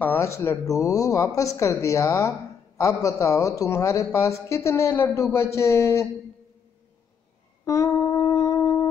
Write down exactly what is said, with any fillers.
पाँच लड्डू वापस कर दिया। अब बताओ तुम्हारे पास कितने लड्डू बचे?